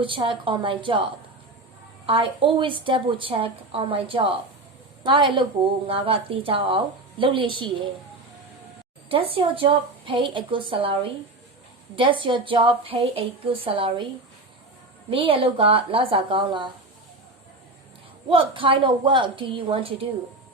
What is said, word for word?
check on my job. I always double check on my job. ငါရဲ့အလုပ်ကိုငါကသိကြအောင်လုပ်လို့ရှိတယ် Does your job pay a good salary? Does your job pay a good salary? မင်းရဲ့အလုပ်ကလစာကောင်းလား What kind of work do you want to do?